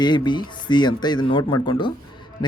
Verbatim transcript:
A B C ಅಂತ ಇದನ್ನು note ಮಾಡಿಕೊಂಡು